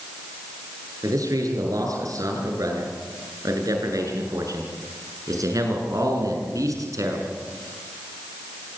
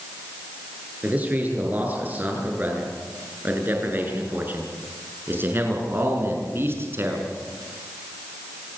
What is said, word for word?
For this reason the loss of a son or brother, or the deprivation of fortune, is to him of all men least terrible.